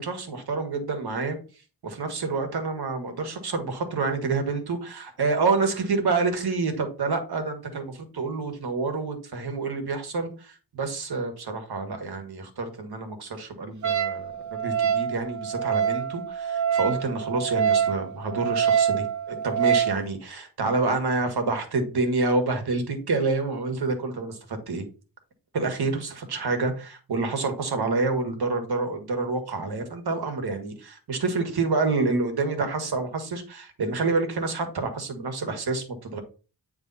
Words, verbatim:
شخص محترم جدًا معايا، وفي نفس الوقت أنا ما ما اقدرش أكسر بخاطره يعني تجاه بنته. آآ آه ناس كتير بقى قالت لي: "طب ده لأ، ده أنت كان المفروض تقول له وتنوّره وتفهّمه إيه اللي بيحصل." بس بصراحة لأ، يعني اخترت إن أنا ما اكسرش بقلب راجل كبير يعني وبالذات على بنته، فقُلت إن خلاص يعني أصل هاضر الشخص ده. طب ماشي يعني تعالَ بقى أنا فضحت الدنيا وبهدلت الكلام وعملت ده كله، طب أنا استفدت إيه؟ في الأخير ما استفدتش حاجة، واللي حصل حصل عليَّ والضرر ضر الضرر وقع عليَّ، فانتهى الأمر يعني مش تفرق كتير بقى ال اللي قدامي ده حَس أو ما حسّش، لإن خلّي بالِك في ناس حتى لو حسّت بنفس الإحساس ما بتتغ